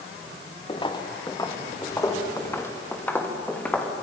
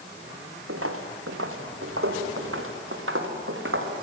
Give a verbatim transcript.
(no speech)